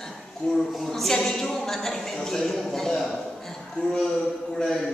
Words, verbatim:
kur kur. Mos ja dëgjova, prandaj them. Mos ja dëgjova, po. Kur kur